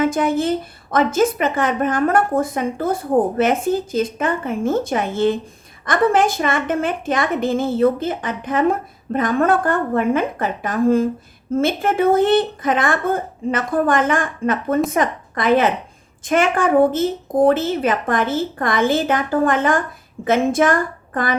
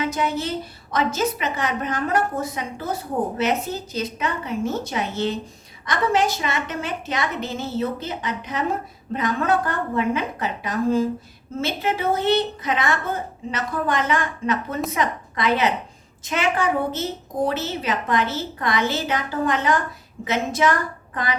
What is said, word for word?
चाहिए और जिस प्रकार ब्राह्मणों को संतोष हो वैसी चेष्टा करनी चाहिए। अब मैं श्राद्ध में त्याग देने योग्य अधम ब्राह्मणों का वर्णन करता हूँ। मित्रद्रोही, खराब नखों वाला, नपुंसक, कायर, क्षय का रोगी, कोड़ी, व्यापारी, काले दांतों वाला, गंजा, कान